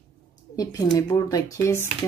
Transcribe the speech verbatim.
İpimi burada kestim.